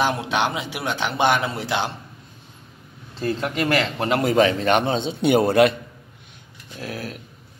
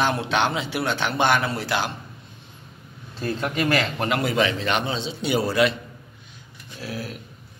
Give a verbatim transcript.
A mười tám này, tức là tháng ba năm mười tám. Thì các cái mẻ của năm mười bảy, mười tám nó là rất nhiều ở đây.